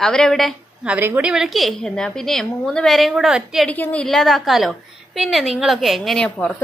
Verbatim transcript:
അവരെവിടെ? അവരെയും കൂടി വിളിക്കേ. എന്നാൽ പിന്നെ മൂന്ന് പേരെയും കൂടെ ഒറ്റയടിക്കങ്ങ് ഇല്ലാതാക്കാലോ. പിന്നെ നിങ്ങളൊക്കെ എങ്ങനെയാ പുറത്ത്